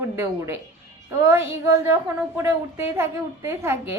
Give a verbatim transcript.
উড়ে উড়ে। তো ঈগল যখন উপরে উঠতেই থাকে উঠতেই থাকে